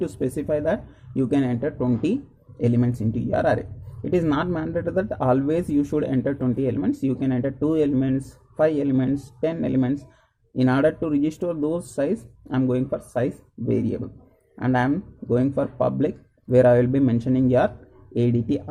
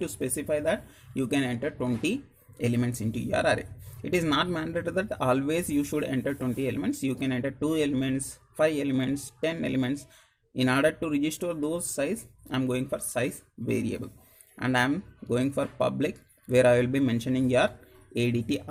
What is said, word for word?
to specify that you can enter twenty elements into your array. It is not mandatory that always you should enter twenty elements. You can enter two elements, five elements, ten elements. In order to register those size, I am going for size variable, and I am going for public, where I will be mentioning your A D T